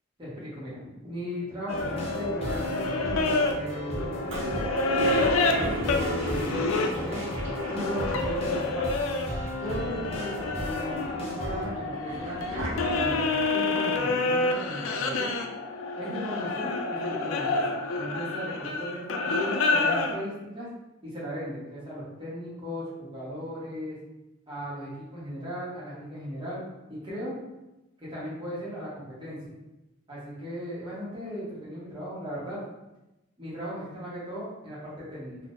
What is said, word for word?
Te explico, mira. Mi trabajo es y se la vende, ya sea a los técnicos, jugadores, a los equipos en general, a las ligas en general, y creo que también puede ser a la competencia. Así que es bastante entretenido mi trabajo, la verdad. Mi trabajo consiste más que todo en la parte técnica.